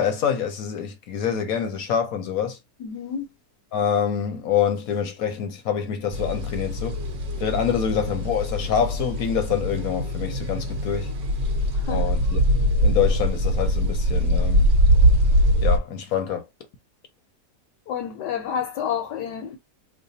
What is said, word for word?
Esser. Ich esse ich sehr, sehr gerne so scharf und sowas. Mhm. Ähm, und dementsprechend habe ich mich das so antrainiert so. Während andere so gesagt haben, boah, ist das scharf so, ging das dann irgendwann mal für mich so ganz gut durch. Und in Deutschland ist das halt so ein bisschen, ähm, ja, entspannter. Und äh, warst du auch in,